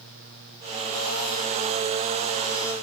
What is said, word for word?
(no speech)